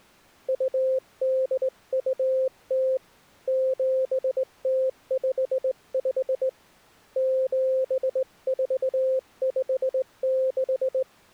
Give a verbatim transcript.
(no speech)